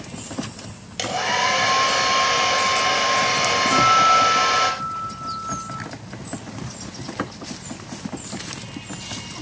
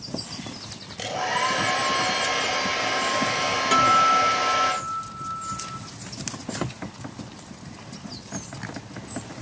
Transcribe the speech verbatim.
(no speech)